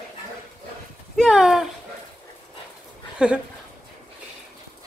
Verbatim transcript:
Ja.